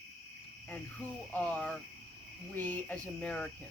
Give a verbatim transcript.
and who are we as Americans?